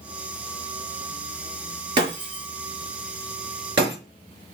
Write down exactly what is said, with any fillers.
(no speech)